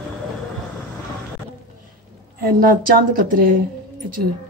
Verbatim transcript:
इन्ना चंद कतरे